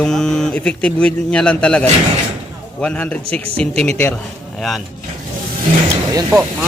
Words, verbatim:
Yung effective width niya lang talaga is one hundred six centimeter. Ayan. So, yan po.